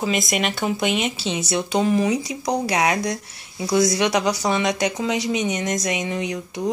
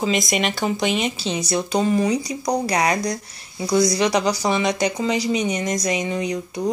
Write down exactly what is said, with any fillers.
comecei na campanha quinze. Eu tô muito empolgada. Inclusive, eu tava falando até com umas meninas aí no YouTube.